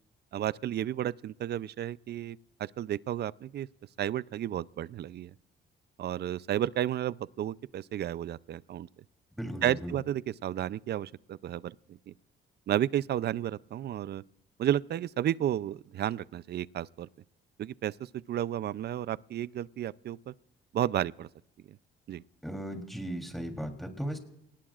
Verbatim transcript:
अब आजकल ये भी बड़ा चिंता का विषय है कि आजकल देखा होगा आपने कि साइबर ठगी बहुत बढ़ने लगी है और साइबर क्राइम होने लगा, बहुत लोगों के पैसे गायब हो जाते हैं अकाउंट से। बिल्कुल, ज़ाहिर-सी बिल्कुल। बात है देखिए सावधानी की आवश्यकता तो है बरतने की। मैं भी कई सावधानी बरतता हूँ और मुझे लगता है कि सभी को ध्यान रखना चाहिए ख़ास तौर पे, क्योंकि पैसे से जुड़ा हुआ मामला है और आपकी एक गलती आपके ऊपर बहुत भारी पड़ सकती है। जी। अ, जी, सही बात है। तो वैसे